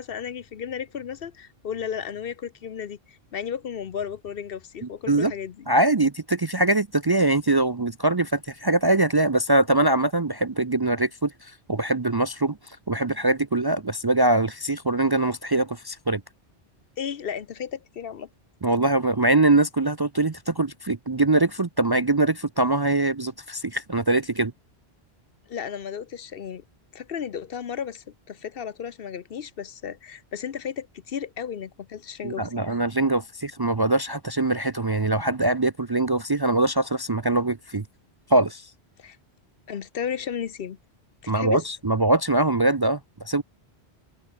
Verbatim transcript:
مثلا انا اجي في الجبنه ريكفورد مثلا اقول لا لا لا، انا ناويه اكل الجبنه دي، مع اني باكل ممبار وباكل رنجه وفسيخ وباكل كل بالظبط. الحاجات دي. عادي انت بتاكلي في حاجات انت بتاكليها، يعني انت لو بتقارني فانت في حاجات عادي هتلاقي. بس انا طب انا عامه بحب الجبنه الريكفورد وبحب المشروم وبحب الحاجات دي كلها، بس باجي على الفسيخ والرنجه انا مستحيل اكل فسيخ ورنجه. ايه، لا انت فايتك كتير عامه. والله مع ان الناس كلها تقعد تقول لي انت بتاكل في الجبنه ريكفورد، طب ما هي الجبنه ريكفورد طعمها هي بالظبط الفسيخ، انا اتقالت لي كده. لا انا ما دقتش يعني، فاكره اني دقتها مره بس طفيتها على طول عشان ما عجبتنيش. بس بس انت فايتك كتير قوي انك ما اكلتش رنجه لا لا، وفسيخ. انا الرنجه والفسيخ ما بقدرش حتى اشم ريحتهم، يعني لو حد قاعد بياكل رنجه وفسيخ انا ما بقدرش اقعد في نفس المكان اللي هو بياكل فيه خالص. انا بتتعمل في شم النسيم، ما بقعدش تتحبس. ما بقعدش معاهم بجد، اه بسيبهم.